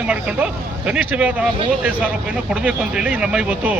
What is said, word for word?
ಮಾಡಿಕೊಂಡು ಕನಿಷ್ಠ ವೇತನ ಮೂವತ್ತೈದು ಸಾವಿರ ರೂಪಾಯಿನ ಕೊಡಬೇಕು ಅಂತೇಳಿ ನಮ್ಮ ಇವತ್ತು